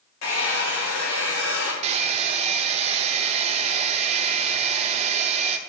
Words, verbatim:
(no speech)